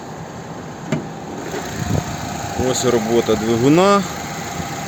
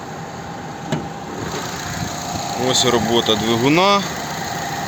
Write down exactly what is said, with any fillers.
Ось робота двигуна.